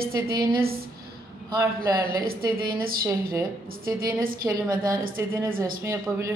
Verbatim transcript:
İstediğiniz harflerle, istediğiniz şehri, istediğiniz kelimeden, istediğiniz resmi yapabilirsiniz.